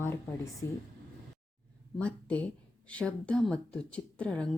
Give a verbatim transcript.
ಮಾರ್ಪಡಿಸಿ ಮತ್ತೆ ಶಬ್ದ ಮತ್ತು ಚಿತ್ರರಂಗ